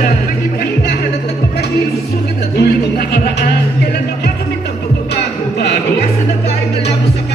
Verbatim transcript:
Naging kahingahan at nagpapahil sa sugat na tulong ng nakaraan. Kailan makakamit ang pagbabago? Bago? Asa na ba ay nalamo sa